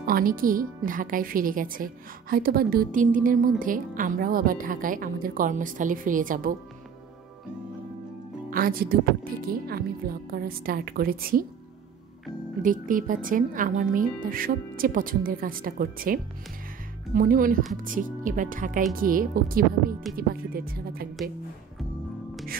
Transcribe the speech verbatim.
অনেকেই ঢাকায় ফিরে গেছে, হয়তোবা দু তিন দিনের মধ্যে আমরাও আবার ঢাকায় আমাদের কর্মস্থলে ফিরে যাব। আজ দুপুর থেকে আমি ব্লগ করা স্টার্ট করেছি। দেখতেই পাচ্ছেন আমার মেয়ে তার সবচেয়ে পছন্দের কাজটা করছে। মনে মনে ভাবছি এবার ঢাকায় গিয়ে ও কীভাবে এই তিতি পাখিদের ছাড়া থাকবে।